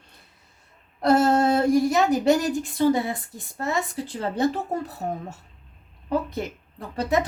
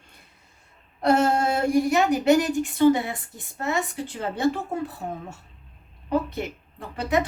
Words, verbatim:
Euh, il y a des bénédictions derrière ce qui se passe que tu vas bientôt comprendre. Ok, donc peut-être